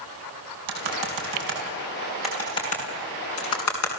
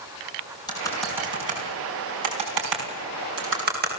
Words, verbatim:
(no speech)